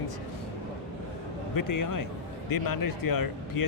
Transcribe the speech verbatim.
With A I, they manage their P